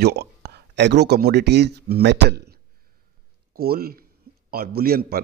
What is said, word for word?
जो agro commodities metal, कोल और Boolean पर